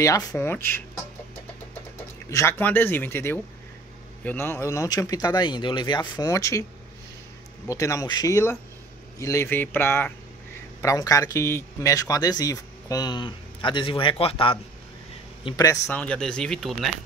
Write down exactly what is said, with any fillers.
a fonte já com adesivo, entendeu? Eu não, eu não tinha pintado ainda. Eu levei a fonte, botei na mochila e levei pra, pra um cara que mexe com adesivo, com adesivo recortado, impressão de adesivo e tudo, né?